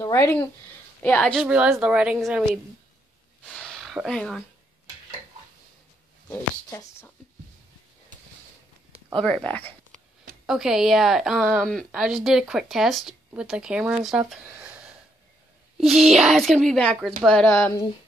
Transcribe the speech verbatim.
The writing, yeah, I just realized the writing is gonna be. Hang on. Let me just test something. I'll be right back. Okay, yeah, um, I just did a quick test with the camera and stuff. Yeah, it's gonna be backwards, but, um,